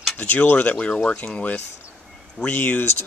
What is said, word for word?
The jeweler that we were working with reused